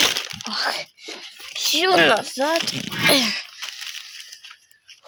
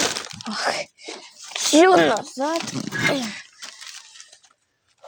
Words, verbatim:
Все назад.